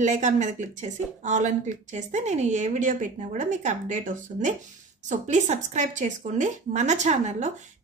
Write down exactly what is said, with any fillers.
Bell icon మీద click చేసి all అని క్లిక్ చేస్తే నేను ఏ వీడియో పెట్టినా కూడా మీకు అప్డేట్ వస్తుంది. సో ప్లీజ్ సబ్స్క్రైబ్ చేసుకోండి. మన ఛానల్లో